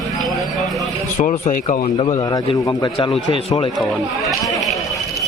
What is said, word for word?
સોળસો એકાવન ડબલ હરાજીનું કામકાજ ચાલુ છે. સોળ એકાવન